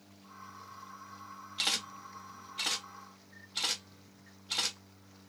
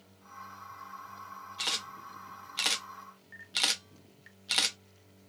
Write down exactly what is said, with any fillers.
(no speech)